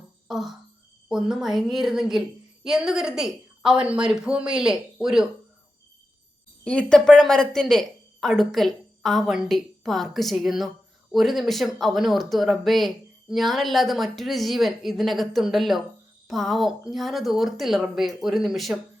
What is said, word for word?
ആ, ഒന്ന് മയങ്ങിയിരുന്നെങ്കിൽ എന്നു കരുതി അവൻ മരുഭൂമിയിലെ ഒരു ഈത്തപ്പഴ മരത്തിൻ്റെ അടുക്കൽ ആ വണ്ടി പാർക്ക് ചെയ്യുന്നു. ഒരു നിമിഷം അവൻ ഓർത്തു, റബ്ബേ, ഞാനല്ലാതെ മറ്റൊരു ജീവൻ ഇതിനകത്തുണ്ടല്ലോ, പാവം, ഞാനത് ഓർത്തില്ല റബ്ബേ. ഒരു നിമിഷം